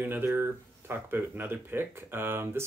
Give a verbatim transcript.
Another talk about another pick. Um, this